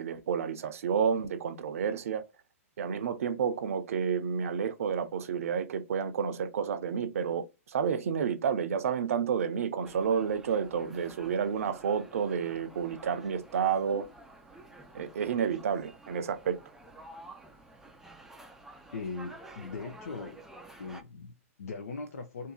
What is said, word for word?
de polarización, de controversia, y al mismo tiempo como que me alejo de la posibilidad de que puedan conocer cosas de mí, pero, ¿sabes? Es inevitable, ya saben tanto de mí, con solo el hecho de, to- de subir alguna foto, de publicar mi estado, e- es inevitable en ese aspecto. Eh, de hecho, mm, de alguna otra forma,